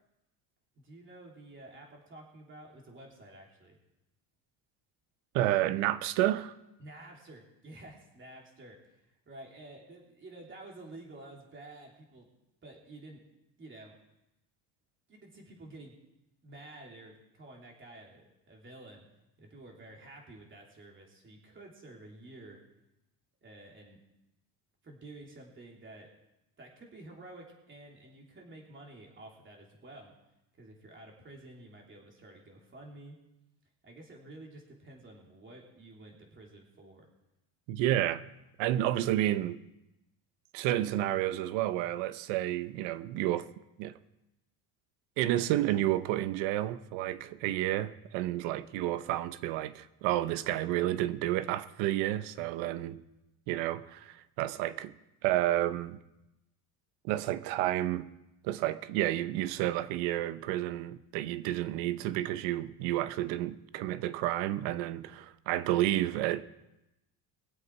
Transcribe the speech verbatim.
Do you know the uh, app I'm talking about? It was a website, actually. Uh, Napster? Napster. Yes, Napster. Right. And, you know, that was illegal. That was bad. People, but you didn't, you know, you didn't see people getting mad or calling that guy a, a villain. You know, people were very happy with that service. So you could serve a year uh, and for doing something that that could be heroic and and you could make money off of that as well. Because if you're out of prison, you might be able to start a GoFundMe. I guess it really just depends on what you went to prison for. Yeah. And obviously, I mean, certain scenarios as well, where let's say, you know, you're, you know, innocent and you were put in jail for like a year and like you were found to be like, oh, this guy really didn't do it after the year. So then, you know, that's like, um, that's like time. That's like, yeah, you, you served like a year in prison that you didn't need to because you you actually didn't commit the crime. And then I believe at